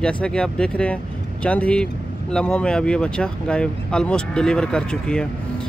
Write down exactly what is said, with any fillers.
जैसा कि आप देख रहे हैं चंद ही लम्हों में अब ये बच्चा गाय ऑलमोस्ट डिलीवर कर चुकी है।